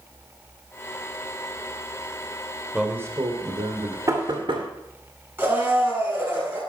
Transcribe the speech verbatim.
Warum ist tot?